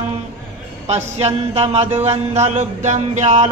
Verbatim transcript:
पश्यन्तमधुगन्धलुब्धं व्यालो